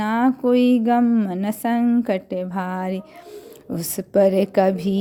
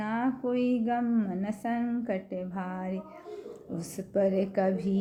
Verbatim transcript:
ना कोई गम न संकट भारी, उस पर कभी